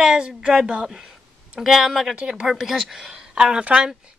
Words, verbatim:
as dry belt. Okay, I'm not gonna take it apart because I don't have time.